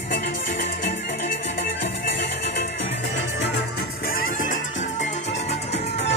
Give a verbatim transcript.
(no speech)